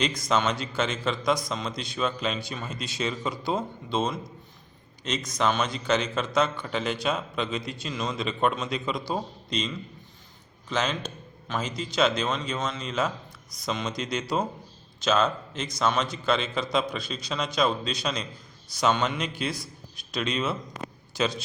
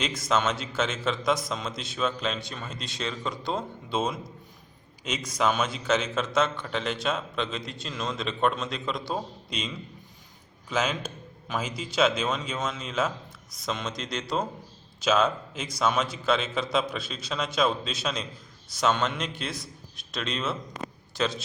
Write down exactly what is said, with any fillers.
एक सामाजिक कार्यकर्ता संमतीशिवाय क्लायंटची माहिती शेअर करतो. दोन एक सामाजिक कार्यकर्ता खटल्याच्या प्रगतीची नोंद रेकॉर्डमध्ये करतो. तीन क्लायंट माहितीच्या देवाणघेवाणीला संमती देतो. चार एक सामाजिक कार्यकर्ता प्रशिक्षणाच्या उद्देशाने सामान्य केस स्टडी व चर्चा